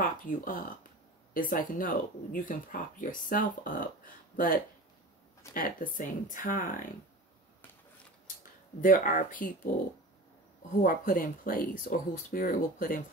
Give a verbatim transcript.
prop you up. It's like, no, you can prop yourself up, but at the same time, there are people who are put in place, or who spirit will put in